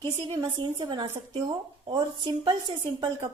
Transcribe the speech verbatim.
किसी भी मशीन से बना सकते हो और सिंपल से सिंपल कपड़ा